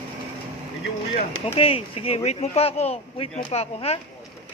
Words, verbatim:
Okay, sige, wait mo pa ako. Wait mo pa ako, ha?